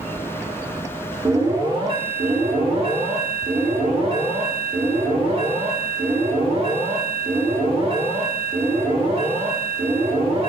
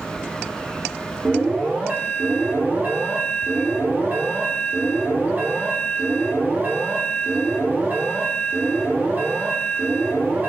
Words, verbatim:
(no speech)